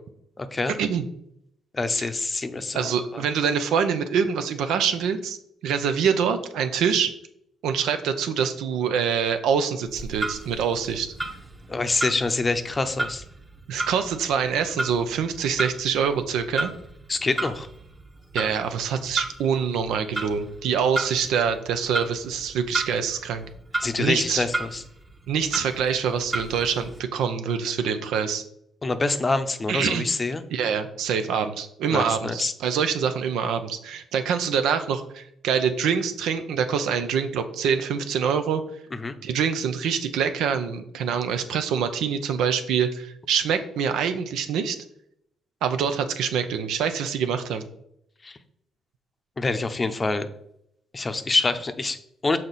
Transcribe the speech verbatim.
Okay. Das ist ziemlich. Also, wenn du deine Freundin mit irgendwas überraschen willst, reservier dort einen Tisch und schreib dazu, dass du äh, außen sitzen willst, mit Aussicht. Aber ich sehe schon, das sieht echt krass aus. Es kostet zwar ein Essen so fünfzig, sechzig Euro circa. Es geht noch. Ja, ja, aber es hat sich unnormal gelohnt. Die Aussicht, der, der Service ist wirklich geisteskrank. Sieht richtig nice aus. Nichts vergleichbar, was du in Deutschland bekommen würdest für den Preis. Und am besten abends, oder? So wie ich sehe. Ja, ja, safe abends. Immer nice, abends. Nice. Bei solchen Sachen immer abends. Dann kannst du danach noch geile Drinks trinken. Da kostet ein Drink, glaube ich, zehn, fünfzehn Euro. Mhm. Die Drinks sind richtig lecker. Keine Ahnung, Espresso Martini zum Beispiel. Schmeckt mir eigentlich nicht. Aber dort hat es geschmeckt irgendwie. Ich weiß nicht, was die gemacht haben. Werde ich auf jeden Fall. Ich hab's, ich schreibe ich ohne